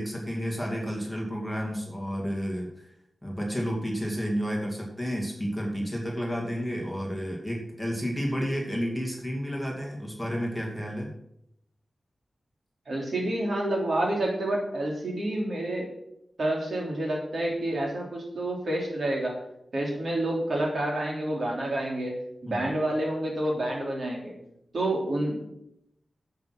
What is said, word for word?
देख सकेंगे सारे कल्चरल प्रोग्राम्स और बच्चे लोग पीछे से एंजॉय कर सकते हैं। स्पीकर पीछे तक लगा देंगे और एक एलसीडी बड़ी एक एलईडी स्क्रीन भी लगा दें, उस बारे में क्या ख्याल है? एलसीडी हाँ लगवा भी सकते, बट एलसीडी मेरे तरफ से मुझे लगता है कि ऐसा कुछ तो फेस्ट रहेगा। फेस्ट में लोग कलाकार आएंगे, वो गाना गाएंगे, बैंड हम्म। वाले होंगे तो वो बैंड बजाएंगे। तो उन